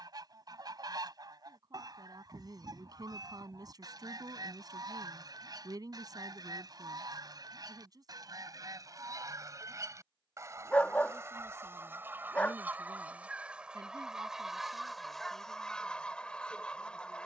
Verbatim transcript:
At ten o'clock that afternoon, we came upon Mister Struble and Mister Haynes waiting beside the road for us. They had just arrived us in the saddle, Raymond to ride, and he walking beside me, holding my hand.